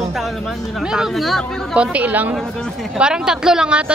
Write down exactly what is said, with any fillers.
Konti lang. Parang tatlo lang ata